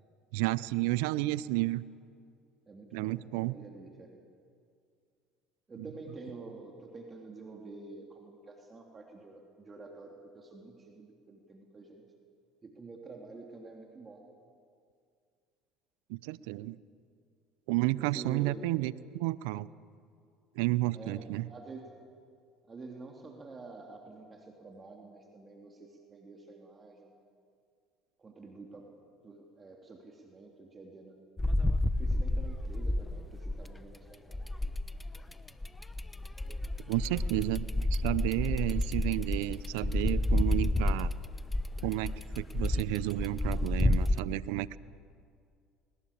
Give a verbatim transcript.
Já sim, eu já li esse livro. É muito É muito bom, bom. devia ler, cara. Eu também tenho, tô tentando desenvolver comunicação, a parte de, ora- de oratório, porque eu sou bem tímido quando tem muita gente. E pro meu trabalho também é muito bom. Com certeza. Comunicação Porque, independente do local. É importante, é, né? às vezes, às vezes não só para apresentar seu trabalho, mas também você se vender a sua imagem, contribuir para o seu crescimento, o dia a dia, na- crescimento na empresa também, que você está vendendo a sua imagem. Com certeza. Saber se vender, saber comunicar como é que foi que você resolveu um problema, saber como é que